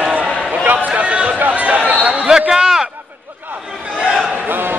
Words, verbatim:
Look up, Stephen. Look up, Stephen. Look up.